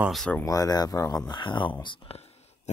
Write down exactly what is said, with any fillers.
or whatever on the house.